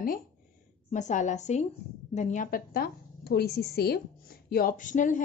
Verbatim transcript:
ने मसाला सिंग, धनिया पत्ता, थोड़ी सी सेव, ये ऑप्शनल है।